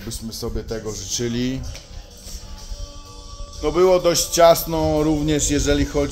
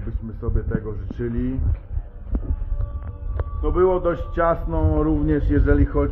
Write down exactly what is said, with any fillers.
byśmy sobie tego życzyli. No było dość ciasno również jeżeli chodzi